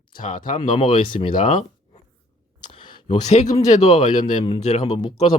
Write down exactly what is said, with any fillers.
자, 다음 넘어가겠습니다. 요 세금 제도와 관련된 문제를 한번 묶어서